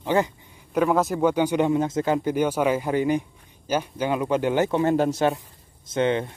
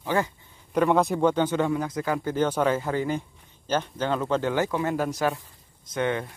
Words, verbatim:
Oke, terima kasih buat yang sudah menyaksikan video sore hari ini ya. Jangan lupa di like, komen, dan share se